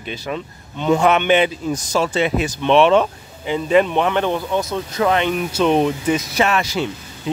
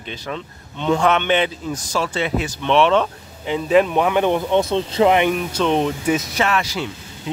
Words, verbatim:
Muhammad insulted his mother, and then Muhammad was also trying to discharge him.